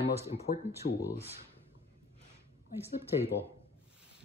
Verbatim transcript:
Most important tools, my slip table.